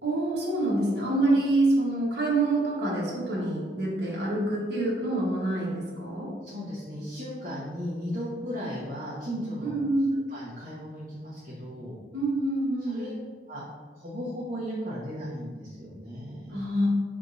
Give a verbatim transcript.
おお、そうなんですね。あんまりその買い物とかで外に出て歩くっていうのはあんまないんですか？そうですね、いっしゅうかんににどぐらいは近所のスーうんうん。パーに買い物行きますけど、うんうんうん。それはほぼほぼ家から出ないんですよね。ああ。